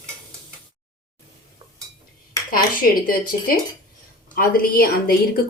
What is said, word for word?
cashew எடுத்து வச்சுட்டு அதுலேயே அந்த இருக்க